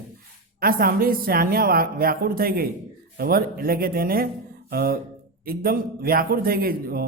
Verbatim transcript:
આ સાંભળી સાનિયા વ્યાકુળ થઈ ગઈ, બરાબર, એટલે કે તેને એકદમ વ્યાકુળ થઈ ગઈ,